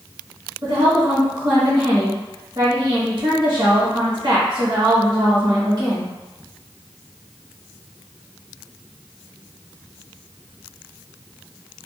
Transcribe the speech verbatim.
With the help of Uncle Clem and Henny, Raggedy Andy turned the shell upon its back so that all of the dolls might look in.